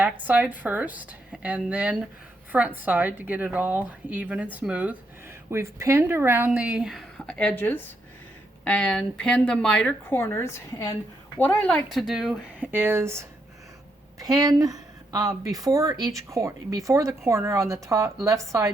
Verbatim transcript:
back side first and then front side to get it all even and smooth. We've pinned around the edges and pinned the miter corners, and what I like to do is pin uh, before each cor before the corner on the top left side